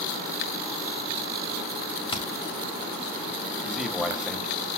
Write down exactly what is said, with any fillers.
He's evil, I think.